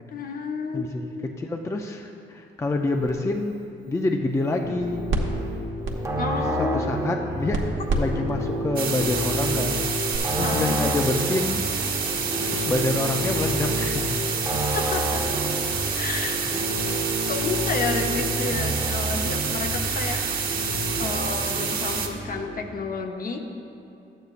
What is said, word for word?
Bisa kecil, terus kalau dia bersin dia jadi gede lagi. Terus suatu saat dia lagi masuk ke badan orang kan, dan sengaja bersin, badan orangnya meledak. Kok bisa ya gitu ya, mereka tuh kayak mencanggihkan teknologi